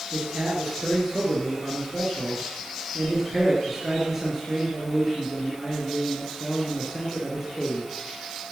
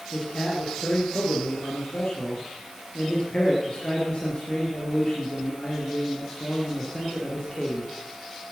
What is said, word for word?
This cat was stirring soberly on the threshold, and his parrot describing some strange evolutions in the iron ring that swung in the center of his cage.